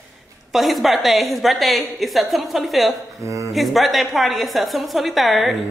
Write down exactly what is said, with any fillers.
for his birthday. His birthday is September twenty-fifth. Mm-hmm. His birthday party is September twenty-third. Mm-hmm.